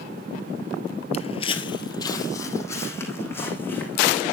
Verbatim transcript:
(no speech)